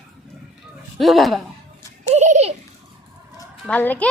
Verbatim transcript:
ভাল লাগে।